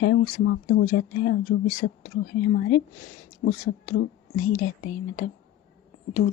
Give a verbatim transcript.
है वो समाप्त हो जाता है और जो भी शत्रु है हमारे वो शत्रु नहीं रहते हैं, मतलब दूर